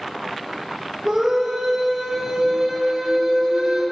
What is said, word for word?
(no speech)